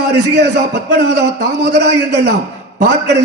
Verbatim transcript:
ரிஷிகேசா பத்மநாதா தாமோதரா என்றெல்லாம் பார்க்கடல்